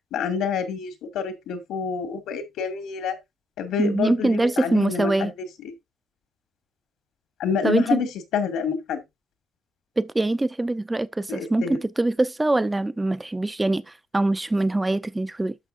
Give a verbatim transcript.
بقى عندها ريش وطارت لفوق وبقت جميلة. ب- برضه يمكن دي درس في بتعلمنا ما المساواة. حدش أما طب ما انتي حدش يستهزأ من حد. بت... يعني انتي بتحبي تقرأي قصص، ممكن استهزاء. تكتبي قصة ولا ما تحبيش يعني، او مش من هواياتك انتي تكتبي؟